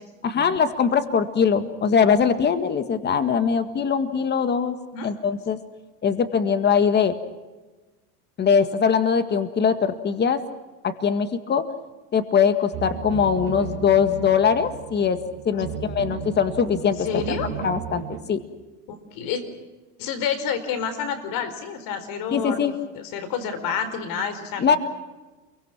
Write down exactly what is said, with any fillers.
ajá, las compras por kilo. O sea, vas a la tienda y le dices, ah, me da medio kilo, un kilo, dos. Entonces, es dependiendo ahí de, de, estás hablando de que un kilo de tortillas aquí en México te puede costar como unos dos dólares, si, es, si no es que menos, si son suficientes, ¿En porque serio? para bastante, sí. Ok. Eso es de hecho de que masa natural, ¿sí? O sea, Sí, sí, cero, sí. cero conservantes y nada de eso. O sea, no.